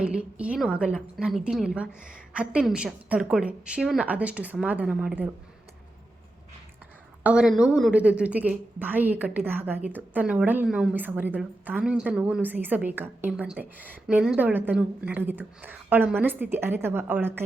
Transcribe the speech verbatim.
ಇಲ್ಲಿ ಏನೂ ಆಗಲ್ಲ, ನಾನು ಇದ್ದೀನಿ ಅಲ್ವಾ, ಹತ್ತೇ ನಿಮಿಷ ತಡ್ಕೊಳ್ಳೆ. ಶಿವನ ಆದಷ್ಟು ಸಮಾಧಾನ ಮಾಡಿದರು. ಅವರ ನೋವು ನುಡಿದ ಧೃತಿಗೆ ಬಾಯಿಯೇ ಕಟ್ಟಿದ ಹಾಗಾಗಿತ್ತು. ತನ್ನ ಒಡಲನ್ನು ಒಮ್ಮೆ ಸವರಿದಳು. ತಾನು ಇಂಥ ನೋವನ್ನು ಸಹಿಸಬೇಕಾ ಎಂಬಂತೆ ನೆನೆದವಳ ತನು ನಡುಗಿತು. ಅವಳ ಮನಸ್ಥಿತಿ ಅರಿತವ ಅವಳ ಕೈ